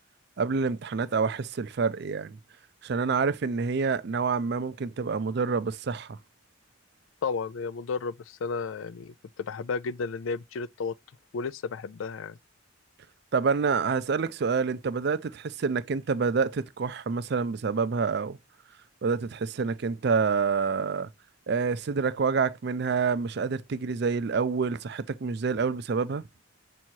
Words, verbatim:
قبل الامتحانات او احس الفرق يعني، عشان انا عارف ان هي نوعا ما ممكن تبقى مضرة بالصحة. طبعا هي مضرة، بس أنا يعني كنت بحبها جدا لأن هي بتشيل التوتر ولسه بحبها يعني. طب انا هسألك سؤال، انت بدأت تحس انك انت بدأت تكح مثلا بسببها، او بدأت تحس انك انت آه، صدرك وجعك منها، مش قادر تجري زي الاول، صحتك مش زي الاول بسببها؟